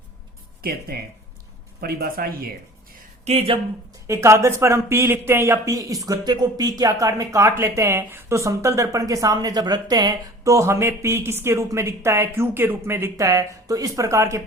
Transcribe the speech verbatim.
कहते हैं। परिभाषा ये है कि जब एक कागज पर हम पी लिखते हैं या पी इस गत्ते को पी के आकार में काट लेते हैं तो समतल दर्पण के सामने जब रखते हैं तो हमें पी किसके रूप में दिखता है, क्यू के रूप में दिखता है। तो इस प्रकार के